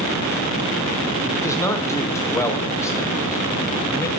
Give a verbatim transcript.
It does not do to well understand.